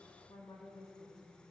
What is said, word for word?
my mother just told me